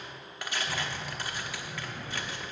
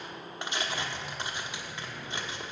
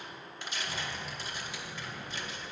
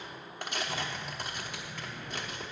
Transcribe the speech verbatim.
(no speech)